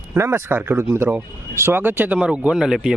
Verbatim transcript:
નમસ્કાર ખેડૂત મિત્રો, સ્વાગત છે તમારું ગોંડલ એપીએમ